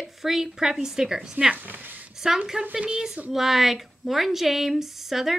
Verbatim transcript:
free preppy stickers. Now, some companies like Lauren James, Southern